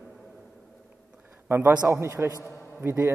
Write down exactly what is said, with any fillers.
Man weiß auch nicht recht, wie die